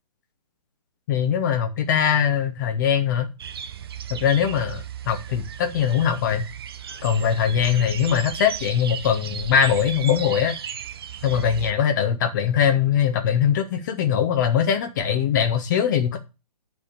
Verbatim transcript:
Thì nếu mà học guitar thời gian hả? Thực ra nếu mà học thì tất nhiên là muốn học rồi. Còn về thời gian thì nếu mà sắp xếp dạng như một tuần ba buổi hoặc bốn buổi á, xong rồi về nhà có thể tự tập luyện thêm, hay tập luyện thêm trước trước khi ngủ, hoặc là mới sáng thức dậy đàn một xíu thì có,